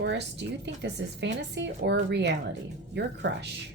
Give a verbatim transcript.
Taurus, do you think this is fantasy or reality? Your crush.